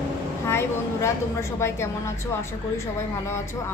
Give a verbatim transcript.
High বন্ধুরা, তোমরা সবাই কেমন আছো? আশা করি সবাই ভালো আছো।